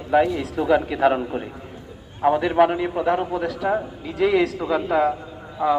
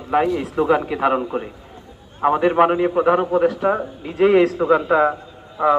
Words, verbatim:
লাই এই স্লোগানকে ধারণ করে আমাদের মাননীয় প্রধান উপদেষ্টা নিজেই এই স্লোগানটা